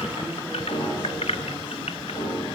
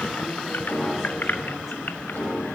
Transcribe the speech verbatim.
(no speech)